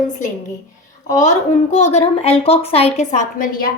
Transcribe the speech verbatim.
लेंगे और उनको अगर हम एल्कोक्साइड के साथ में लिया